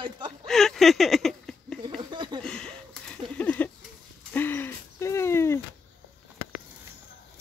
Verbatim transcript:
ಆಯ್ತಾ